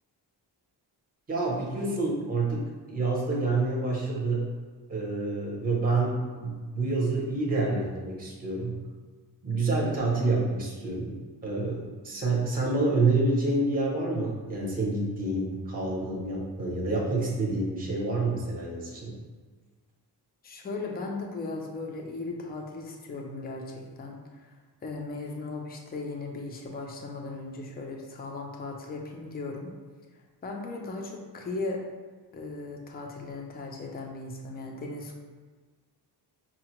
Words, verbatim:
Ya biliyorsun artık yaz da gelmeye başladı. Ee, ve ben bu yazı iyi değerlendirmek istiyorum. Güzel bir tatil yapmak istiyorum. Ee, sen, sen bana önerebileceğin bir yer var mı? Yani senin gittiğin, kaldığın, yaptığın ya da yapmak istediğin bir şey var mı mesela yaz için? Şöyle ben de bu yaz böyle iyi bir tatil istiyorum gerçekten. Ee, mezun olup işte yeni bir işe başlamadan önce şöyle bir sağlam tatil yapayım diyorum. Ben böyle daha çok kıyı e, tatillerini tercih eden bir insanım. Yani deniz